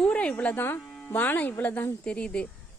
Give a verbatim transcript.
கூரை இவ்வளவுதான், வானம் இவ்வளவுதான் தெரியுது.